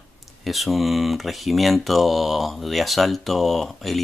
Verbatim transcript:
Es un regimiento de asalto elitista